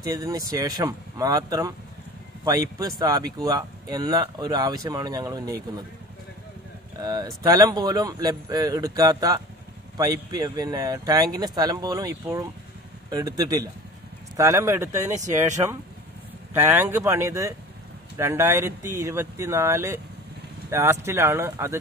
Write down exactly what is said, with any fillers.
ചെയ്തതിന് ശേഷം മാത്രം പൈപ്പ് സ്ഥാപിക്കുക എന്ന ഒരു ആവശ്യമാണ് ഞങ്ങൾ ഉന്നയിക്കുന്നത്. സ്ഥലം പോലും എടുക്കാത്ത പൈപ്പ് പിന്നെ ടാങ്കിന് സ്ഥലം പോലും ഇപ്പോഴും എടുത്തിട്ടില്ല. സ്ഥലം എടുത്തതിന് ശേഷം ടാങ്ക് പണിത് രണ്ടായിരത്തി ഇരുപത്തിനാല് ലാസ്റ്റിലാണ് അത്